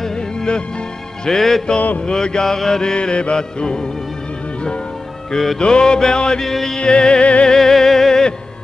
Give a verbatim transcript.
J'ai tant regardé les bateaux que d'Aubervilliers